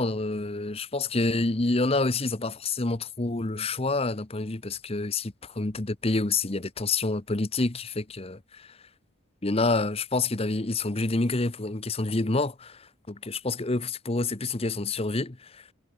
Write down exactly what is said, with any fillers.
Euh, je pense qu'il y en a aussi, ils n'ont pas forcément trop le choix d'un point de vue parce que s'ils prennent une tête de pays où il y a des tensions politiques qui fait que il y en a, je pense qu'ils doivent- ils sont obligés d'émigrer pour une question de vie et de mort. Donc je pense que eux, pour eux, c'est plus une question de survie.